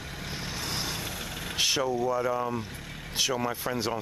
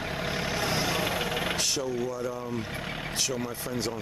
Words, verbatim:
show what um show my friends on